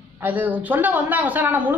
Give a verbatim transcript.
அது சொல்ல வந்தாங்க சார், ஆனால் முழு